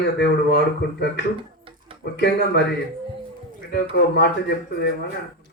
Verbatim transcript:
దేవుడు వాడుకుంటారు. ముఖ్యంగా మరి బిడ్డకు మాట చెప్తుందేమో అని అనుకుంటున్నాను.